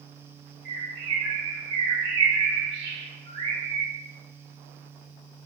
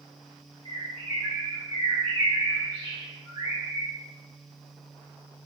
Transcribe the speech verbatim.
(no speech)